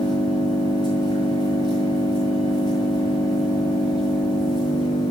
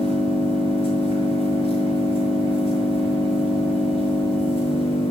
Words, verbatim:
(no speech)